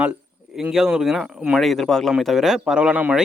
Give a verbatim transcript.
எங்கேயாவது வந்து பார்த்திங்கன்னா மழை எதிர்பார்க்கலாமே தவிர பரவலான மழை